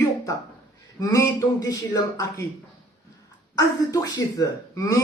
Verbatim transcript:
yok da ni tong di shi lam aki az tok shi ze ni